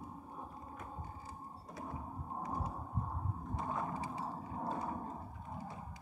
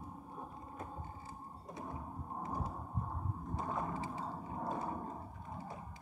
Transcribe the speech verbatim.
(no speech)